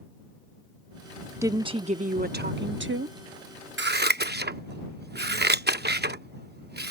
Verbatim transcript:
Didn't he give you a talking to?